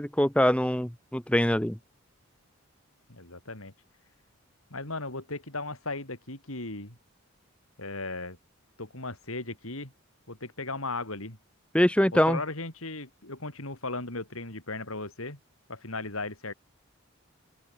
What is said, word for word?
e colocar no, no treino ali. Exatamente. Mas, mano, eu vou ter que dar uma saída aqui que... É, tô com uma sede aqui. Vou ter que pegar uma água ali. Fechou, então. Outra hora a gente... Eu continuo falando do meu treino de perna pra você. Pra finalizar ele certo.